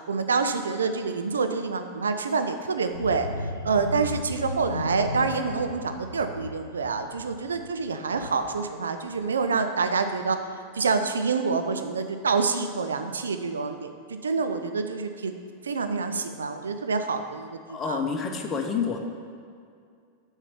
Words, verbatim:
我们当时觉得这个银座这个地方恐怕吃饭得特别贵，呃，但是其实后来，当然也可能我们找的地儿不一定对啊，就是我觉得就是也还好，说实话，就是没有让大家觉得就像去英国或什么的就倒吸一口凉气这种，就真的我觉得就是挺非常非常喜欢，我觉得特别好的一个地方。哦，您还去过英国？